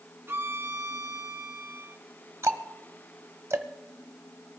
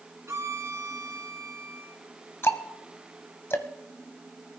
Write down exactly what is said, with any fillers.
(no speech)